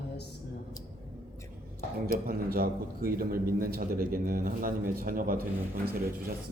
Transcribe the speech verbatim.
하였으나 영접하는 자 곧 그 이름을 믿는 자들에게는 하나님의 자녀가 되는 권세를 주셨으니